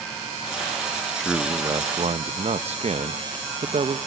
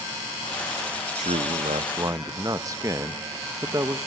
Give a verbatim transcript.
True, Ralph Lauren did not scan, but that was